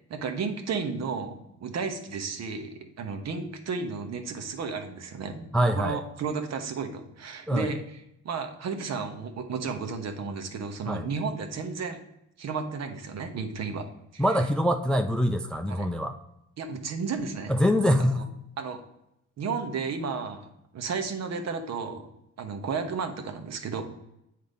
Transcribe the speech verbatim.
なんか、リンクトインの、僕大好きですし、あの、リンクトインの熱がすごいあるんですよね。はいはい。このプロダクトはすごいと。はい。で、まあ、萩田さんはも、もちろんご存知だと思うんですけど、その、はい。日本では全然広まってないんですよね、リンクトインは。まだ広まってない部類ですか日はい。本では？いや、もう全然ですね。あ全然。 あの、あの、日本で今、最新のデータだと、あの、ごひゃくまんとかなんですけど、